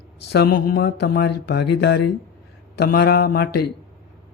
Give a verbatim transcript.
સમૂહમાં તમારી ભાગીદારી તમારા માટે